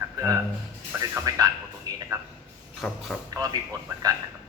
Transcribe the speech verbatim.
เพื่อบันทึกคำให้การคนตรงนี้นะครับครับครับเพราะว่ามีผลเหมือนกันนะครับ